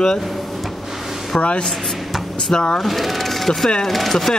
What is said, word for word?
Press start the fan, the fan.